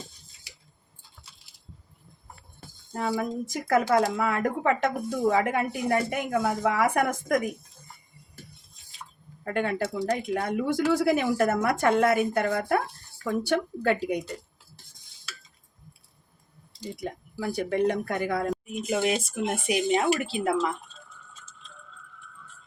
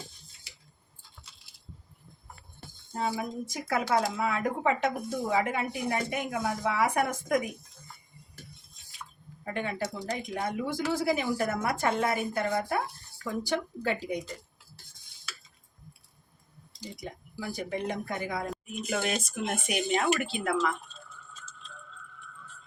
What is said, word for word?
మంచిగా కలపాలమ్మా. అడుగు పట్టవద్దు. అడుగు అంటిందంటే ఇంకా మాది వాసన వస్తుంది. అడుగు అంటకుండా ఇట్లా లూజు లూజుగానే ఉంటుందమ్మా. చల్లారిన తర్వాత కొంచెం గట్టిగా అవుతుంది. ఇట్లా మంచిగా బెల్లం కరగాలి. దీంట్లో వేసుకున్న సేమియా ఉడికిందమ్మా.